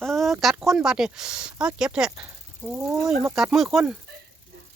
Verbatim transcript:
เออกัดคนบาดเนี่ยเออเก็บแท้โอ้ยมากัดมือคน